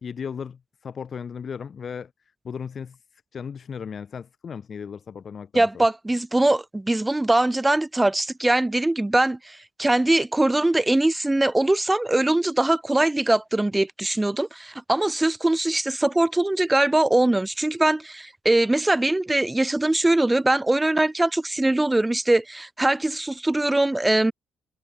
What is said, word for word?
yedi yıldır support oynadığını biliyorum ve bu durum seni sıkacağını düşünüyorum yani. Sen sıkılmıyor musun yedi yıldır support oynamaktan Ya sonra? bak biz bunu biz bunu daha önceden de tartıştık. Yani dedim ki ben kendi koridorumda en iyisinde olursam öyle olunca daha kolay lig atlarım diye düşünüyordum. Ama söz konusu işte support olunca galiba olmuyormuş. Çünkü ben e, mesela benim de yaşadığım şöyle oluyor. Ben oyun oynarken çok sinirli oluyorum. İşte herkesi susturuyorum. E,